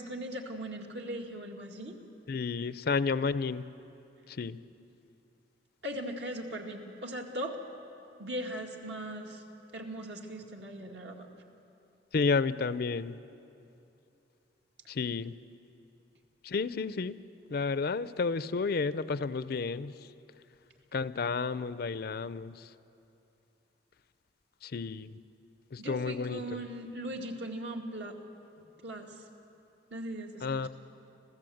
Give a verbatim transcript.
con ella como en el colegio o algo así. Sí, Sanya Manin. Sí. Ella me cae súper bien. O sea, top viejas más hermosas que he visto en la vida, la verdad. Sí, a mí también. Sí. Sí, sí, sí. La verdad, estuvo, estuvo bien, la pasamos bien. Cantamos, bailamos. Sí, Yo estuvo muy fui bonito. con Luigi veintiuno Pla- Plus. No sé si has Ah, escuchado.